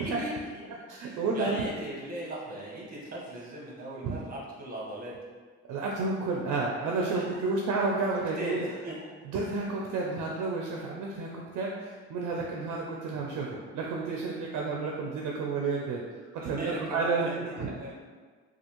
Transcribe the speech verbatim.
قول أنا أنت بداية لحظة يعني أنت دخلت للgym من أول مرة لعبت كل العضلات. لعبتهم كل آه أنا شوف واش نعرف كاع درت لها كوكتيل نهار الأول شوف عملت لها كوكتيل من هذاك النهار قلت لهم شوفوا لكم تيشيرت اللي قاعد نعمل لكم دينكم وليدين قلت لهم على